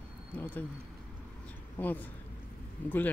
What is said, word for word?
Вот они. Вот. Гуляют.